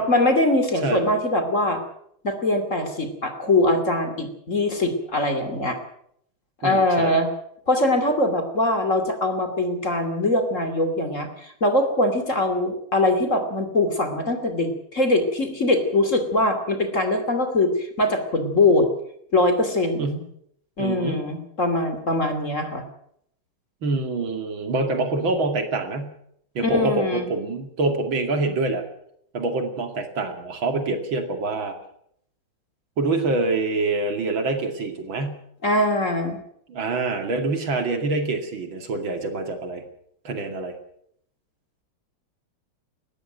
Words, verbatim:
มันไม่ได้มีเสียงส่วนมากที่แบบว่านักเรียนแปดสิบอ่ะครูอาจารย์อีกยี่สิบอะไรอย่างเงี้ยเออเพราะฉะนั้นถ้าเกิดแบบว่าเราจะเอามาเป็นการเลือกนายกอย่างเงี้ยเราก็ควรที่จะเอาอะไรที่แบบมันปลูกฝังมาตั้งแต่เด็กให้เด็กที่ที่เด็กรู้สึกว่ามันเป็นการเลือกตั้งก็คือมาจากผลโหวตร้อยเปอร์เซ็นต์อืมประมาณประมาณเนี้ยค่ะอืมบางแต่บางคนก็มองแตกต่างนะอย่างผมผมผมตัวผมเองก็เห็นด้วยแหละแต่บางคนมองแตกต่างเขาไปเปรียบเทียบกับว่าคุณด้วยเคยเรียนแล้วได้เกรดสี่ถูกไหมอ่าอ่าแล้ววิชาเรียนที่ได้เกรดสี่เนี่ยส่วนใหญ่จะมาจากอะไรคะแนนอะไร